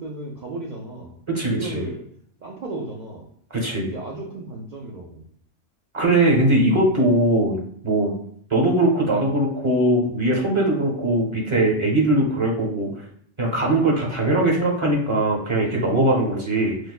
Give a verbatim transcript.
때는 가버리잖아. 그치, 그치. 그러면은 땅 파다 오잖아. 이게 그치. 아주 큰 단점이라고. 그래, 근데 이것도 뭐 너도 그렇고 나도 그렇고 위에 선배도 그렇고 밑에 애기들도 그럴 거고 그냥 가는 걸 다 당연하게 생각하니까 그냥 이렇게 넘어가는 거지.